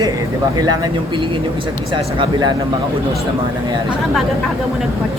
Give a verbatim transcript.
Eh, di ba? Kailangan yung piliin yung isa't isa sa kabila ng mga unos na mga nangyayari. Parang bagang aga mo nag-match